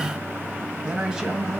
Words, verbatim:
Then I shall not